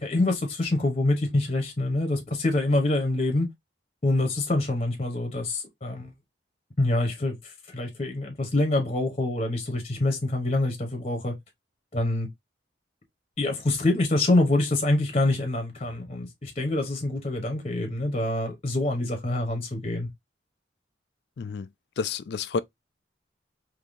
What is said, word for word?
ja, irgendwas dazwischen kommt, womit ich nicht rechne, ne? Das passiert ja immer wieder im Leben. Und das ist dann schon manchmal so, dass, ähm, ja, ich für, vielleicht für irgendetwas länger brauche oder nicht so richtig messen kann, wie lange ich dafür brauche. Dann ja, frustriert mich das schon, obwohl ich das eigentlich gar nicht ändern kann. Und ich denke, das ist ein guter Gedanke eben, ne, da so an die Sache heranzugehen. Mhm. Das das freut